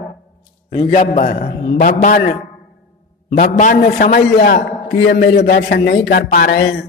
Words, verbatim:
जब भगवान भगवान ने समझ लिया कि ये मेरे दर्शन नहीं कर पा रहे हैं